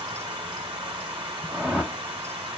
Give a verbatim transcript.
(no speech)